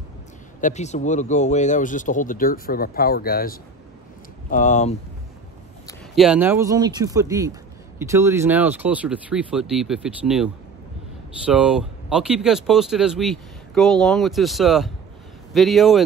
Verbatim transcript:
That piece of wood will go away. That was just to hold the dirt for our power guys. Um, yeah, and that was only two foot deep. Utilities now is closer to three foot deep if it's new. So I'll keep you guys posted as we go along with this uh, video. And